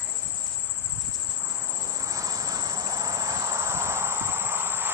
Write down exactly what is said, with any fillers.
(no speech)